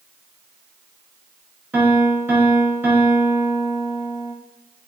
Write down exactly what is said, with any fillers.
(no speech)